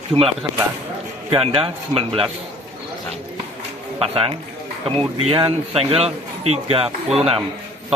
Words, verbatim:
Jumlah peserta ganda sembilan belas pasang, kemudian single tiga puluh enam.